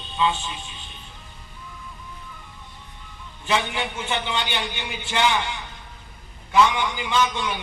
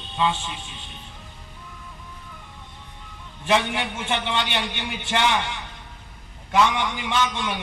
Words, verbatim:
फांसी की सजा। जज ने पूछा तुम्हारी अंतिम इच्छा? काम अपनी माँ को